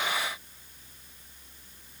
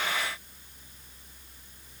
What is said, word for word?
(no speech)